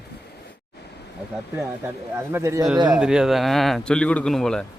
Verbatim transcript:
அது மாதிரி தெரியாதானே சொல்லி கொடுக்கணும் போல.